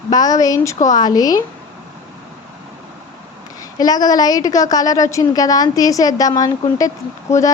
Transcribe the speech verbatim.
బాగా వేయించుకోవాలి. ఇలాగ లైట్గా కలర్ వచ్చింది కదా అని తీసేద్దాం అనుకుంటే కుదరదు.